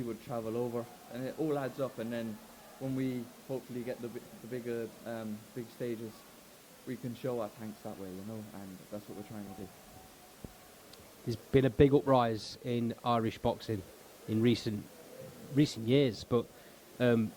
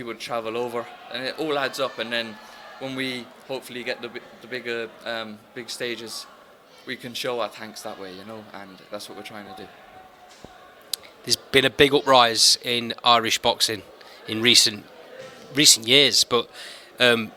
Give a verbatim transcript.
we would travel over, and it all adds up. And then when we hopefully get the the bigger um, big stages, we can show our thanks that way, you know, and that's what we're trying to do. There's been a big uprise in Irish boxing in recent recent years, but um,